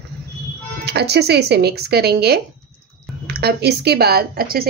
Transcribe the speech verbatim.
अच्छे से इसे मिक्स करेंगे। अब इसके बाद अच्छे से